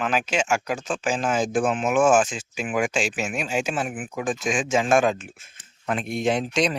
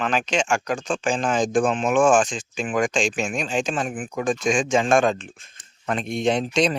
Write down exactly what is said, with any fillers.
మనకి అక్కడితో పైన ఎద్దు బొమ్మలు ఆ సిస్టింగ్ కూడా అయితే అయిపోయింది. అయితే మనకి ఇంకోటి వచ్చేసి జెండా రడ్లు. మనకి ఇవి అంటే